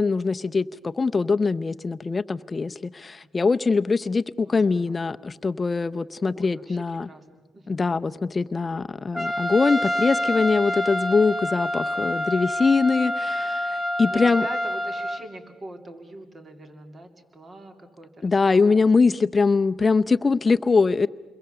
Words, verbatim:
нужно сидеть в каком-то удобном месте, например, там в кресле. Я очень люблю сидеть у камина, чтобы вот О, смотреть вообще на прекрасно. Мгм. да, вот смотреть на, э, огонь, потрескивание, вот этот звук, запах, э, древесины. И То есть, прям да, это вот ощущение какого-то уюта, наверно, да, тепла, какое-то да, и у меня расположения. мысли прям прям текут леко э